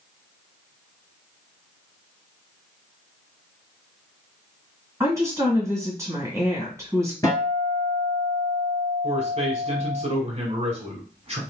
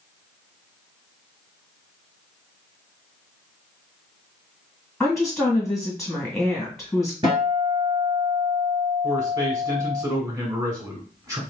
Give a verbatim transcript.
I'm just on a visit to my aunt, who is. Or Space, Denton said over him irresolute.